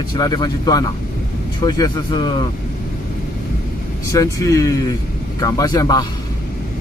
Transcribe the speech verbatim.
其他地方去转了，确确实实先去港八线吧。